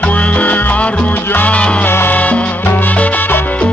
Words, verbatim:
puede arrollar.